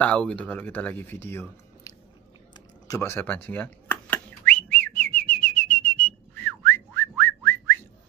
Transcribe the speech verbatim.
tahu gitu kalau kita lagi video. Coba saya pancing ya.